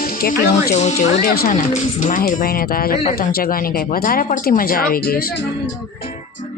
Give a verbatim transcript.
કેટલી ઊંચે ઊંચે ઉડે છે ને. માહિરભાઈને તો આજે પતંગ ચગાવવાની કંઈક વધારે પડતી મજા આવી ગઈ છે.